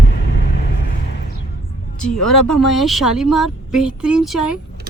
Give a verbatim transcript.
जी। और अब हम आए हैं शालीमार, बेहतरीन चाय।